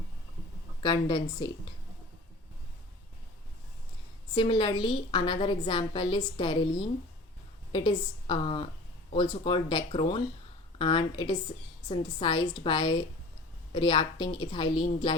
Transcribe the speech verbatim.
condensate. Similarly, another example is terylene. It is uh, also called dacron, and it is synthesized by reacting ethylene glycol